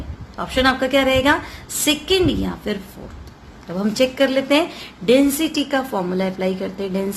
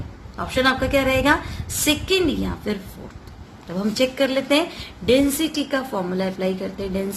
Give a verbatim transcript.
Option आपका क्या रहेगा, सेकेंड या फिर फोर्थ। अब हम चेक कर लेते हैं, डेंसिटी का फॉर्मूला अप्लाई करते हैं।